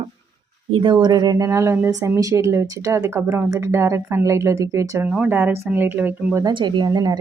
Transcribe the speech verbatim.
இதை ஒரு ரெண்டு நாள் வந்து செமி ஷேடில் வச்சுட்டு அதுக்கப்புறம் வந்துட்டு டைரக்ட் சன்லைட்டில் தூக்கி வச்சிடணும். டைரக்ட் சன்லைட்டில் வைக்கும்போது தான் செடி வந்து நிறைய